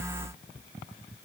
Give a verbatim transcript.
(no speech)